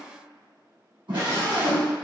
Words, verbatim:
(no speech)